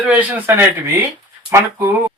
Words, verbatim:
reservations అనేటివి మనకు